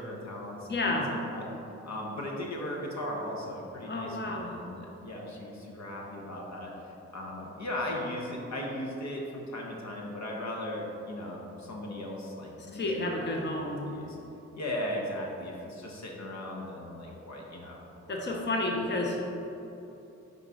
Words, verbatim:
her talents and things Yeah. like that. Um, but I did give her a guitar also, a pretty Oh, nice one, wow. and, uh, yeah, she was super happy about that. Um, you know, I use it I used it from time to time, but I'd rather, you know, somebody else, like, See use it it have a good than me home. use it. Yeah, exactly. If it's just sitting around, then, like, what you know? That's so funny because